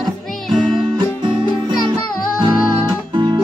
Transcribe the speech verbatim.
(no speech)